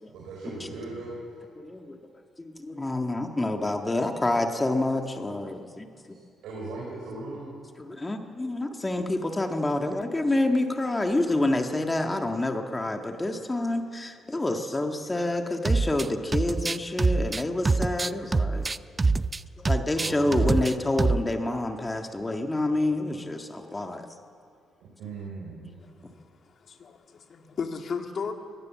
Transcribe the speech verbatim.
Um, I don't know about that. I cried so much. Like, mm, I've seen people talking about it. Like, it made me cry. Usually when they say that, I don't never cry. But this time, it was so sad because they showed the kids and shit, and they was sad. It was like, like they showed when they told them their mom passed away. You know what I mean? It was just a lot. Mm. This is a true story?